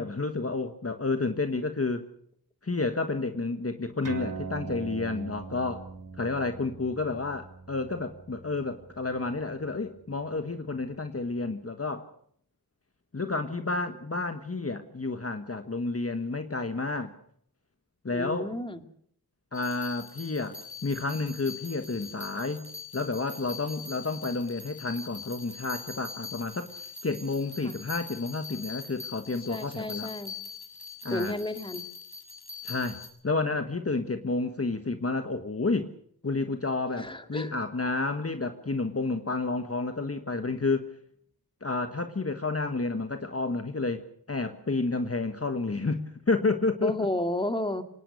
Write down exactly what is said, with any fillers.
แบบรู้สึกว่าโอ้แบบเออตื่นเต้นดีก็คือพี่อะก็เป็นเด็กหนึ่งเด็กเด็กคนหนึ่งแหละที่ตั้งใจเรียนเนาะก็เขาเรียกว่าอะไรคุณครูก็แบบว่าเออก็แบบแบบเออแบบอะไรประมาณนี้แหละก็คือแบบเอ้ยมองว่าเออพี่เป็นคนหนึ่งที่ตั้งใจเรียนแล้วก็ด้วยความที่บ้านบ้านพี่อ่ะอยู่ห่างจากโรงเรียนไม่ไกลมากแล้อืว มอ่าพี่อ่ะมีครั้งหนึ่งคือพี่อ่ะตื่นสายแล้วแบบว่าเราต้องเราต้องไปโรงเรียนให้ทันก่อนเคารพธงชาติใช่ปะอ่าประมาณสักเจ็ดโมงสี่สิบค่ะห้าเจ็ดโมงห้าสิบเนี่ยก็คือเขาเตรียมตัวใช่เข้าแถวกันแล้วใช่ใช่อ่าตื่นแทบไม่ทันใช่แล้ววันนั้นอะพี่ตื่นเจ็ดโมงสี่สิบมาแล้วก็โอ้โหยกูรีกูจอแบบรีบอาบน้ำรีบแบบกินขนมปงขนมปังรองท้องแล้วก็รีบไปแต่ประเด็นคืออ่าถ้าพี่ไปเข้าหน้าโรงเรียนอะมันก็จะอ้อมนะพี่ก็เลยแอบปีนกำแพงเข้าโรงเรียน โอ้โห